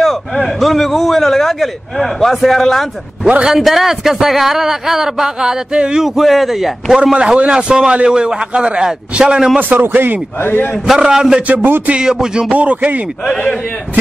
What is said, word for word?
dulmigu uu weyn oo laga gali waa sagaar laanta war qandaraaska sagaarada qadar baa qaadatay ayuu ku eedaya war madaxweynaha Soomaaliya way wax qadar aadi shalana Masar ka yimid daraadna Djibouti iyo Bujumbura ka yimid